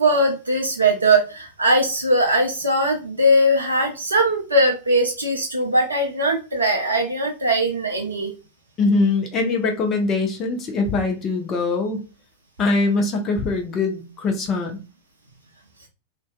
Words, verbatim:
for this weather. I saw, I saw they had some pa- pastries too, but I did not try. I did not try in any. Mhm. Any recommendations if I do go? I'm a sucker for a good croissant.